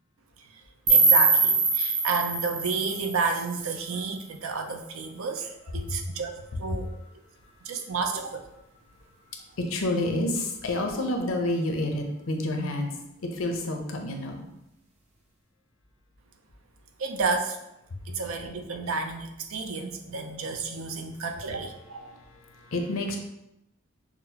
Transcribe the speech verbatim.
Exactly. And the way they balance the heat with the other flavors, it's just so, it's just masterful. It truly is. I also love the way you eat it with your hands. It feels so communal. It does. It's a very different dining experience than just using cutlery. It makes